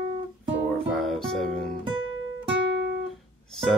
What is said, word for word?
four, five, seven,